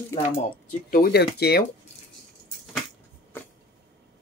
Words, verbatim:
là một chiếc túi đeo chéo.